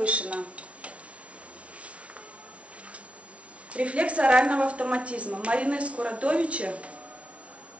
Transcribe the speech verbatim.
Повышена. Рефлекс орального автоматизма. Марина Скуратовича